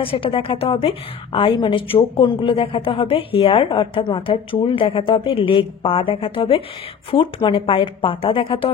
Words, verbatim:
সেটা দেখাতে হবে, আই মানে চোখ কোনগুলো দেখাতে হবে, হেয়ার অর্থাৎ মাথার চুল দেখাতে হবে, লেগ পা দেখাতে হবে, ফুট মানে পায়ের পাতা দেখাতে হবে,